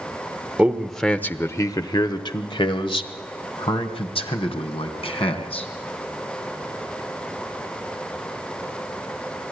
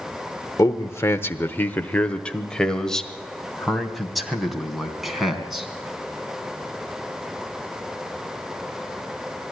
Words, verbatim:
Odin fancied that he could hear the two Kalas purring contentedly like cats.